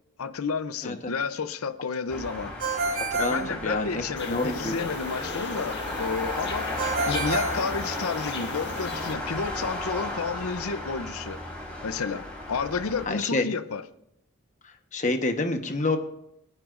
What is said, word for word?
Hatırlar mısın? Evet, evet. Real Sociedad'da oynadığı zaman. Hatırladım yani tabii ben de yetişemedim. Pek izleyemedim maçlarını da. Ama Nihat Kahveci tarzı gibi. dört dört iki pivot santrafor tamamlayıcı golcüsü. Mesela. Arda Güler bunu şey, çok iyi yapar. Şey değil değil mi? Kimle o